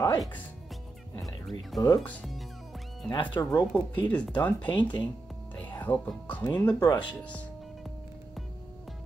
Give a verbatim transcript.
bikes. And they read books. And after Robo Pete is done painting, they help him clean the brushes.